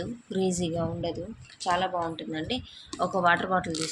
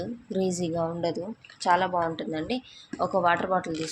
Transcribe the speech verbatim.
గ్రీజీగా ఉండదు, చాలా బాగుంటుందండి. ఒక వాటర్ బాటిల్ తీసుకుంటాం.